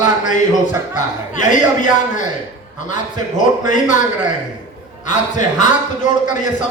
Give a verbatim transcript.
नहीं हो सकता है। यही अभियान है। हम आपसे वोट नहीं मांग रहे हैं, आपसे हाथ जोड़कर ये सब